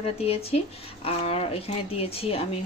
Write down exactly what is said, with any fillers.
দিয়েছি আর এখানে দিয়েছি আমি